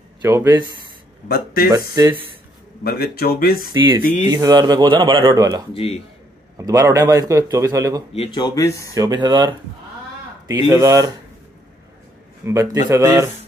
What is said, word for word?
चौबीस बत्तीस बत्तीस बल्कि चौबीस तीस तीस हजार रुपए को होता है ना बड़ा डॉट वाला जी। अब दोबारा उठाएं भाई इसको चौबीस वाले को। ये चौबीस चौबीस हजार तीस हजार बत्तीस हजार